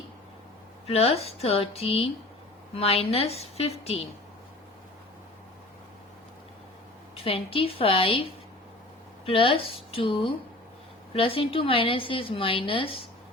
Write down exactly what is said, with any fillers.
plus thirteen minus fifteen. twenty-five plus two, plus into minus is minus,